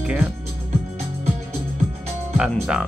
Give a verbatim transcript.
けアンダン